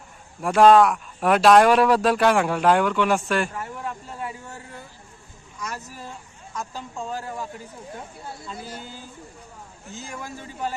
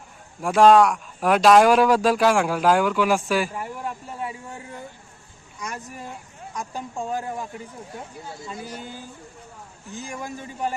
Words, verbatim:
दादा ड्रायव्हर बद्दल काय सांगाल? ड्रायव्हर कोण असतंय? ड्रायव्हर आपल्या गाडीवर आज आतम पवार वाकडीचं होतं आणि ही एवन जोडी पाला